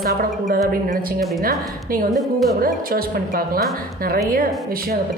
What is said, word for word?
சாப்பிடக்கூடாது அப்படின்னு நினச்சிங்க அப்படின்னா நீங்கள் வந்து கூகுளில் கூட சர்ச் பண்ணி பார்க்கலாம். நிறைய விஷயம் அதை பற்றி